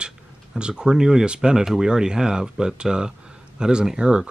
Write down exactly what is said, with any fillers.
correct. That is a Cornelius Bennett, who we already have, but uh, that is an error